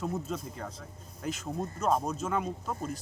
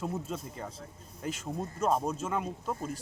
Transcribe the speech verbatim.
সমুদ্র থেকে আসে। তাই সমুদ্র আবর্জনা মুক্ত পরিষ্কার